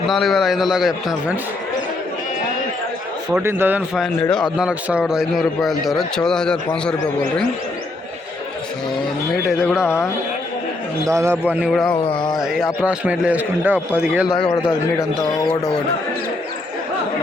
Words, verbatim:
పద్నాలుగు వేల ఐదు వందల దాకా చెప్తున్నారు friends. Fourteen thousand five hundred ಹದಿನಾಲ್ಕು ಸಾವಿರದ ಐದುನೂರು ರೂಪಾಯಿ ಹೇಳ್ತಾರೆ. ಚೌದह हज़ार पाँच सौ ರೂಪಾಯಿ बोल रही. సో మీట్ అయితే కూడా దాదాపు అన్నీ కూడా అప్రాక్సిమేట్లీ వేసుకుంటే పది కేలు దాకా పడుతుంది మీట్ అంతా ఒకటి ఒకటి.